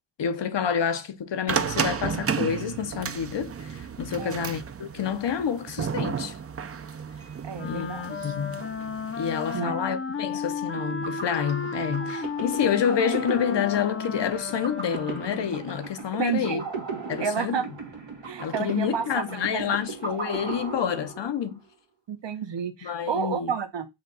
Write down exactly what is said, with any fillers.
Eu falei com ela, olha, eu acho que futuramente você vai passar coisas na sua vida, no seu casamento, que não tem amor que sustente. É verdade. E ela fala, ah, eu não penso assim, não. Eu falei, ah, é. Em si, hoje eu vejo que, na verdade, ela queria, era o sonho dela, não era ele. Não, a questão não era Entendi. ele. Era o Ela, sonho dela. Ela ela queria queria muito passar casar e ela achou ele e bora, sabe? Entendi. Ô, ô, Mas. Ana,